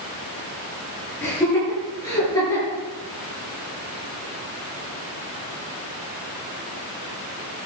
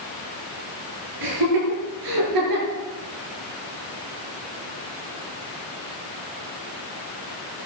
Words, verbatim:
(no speech)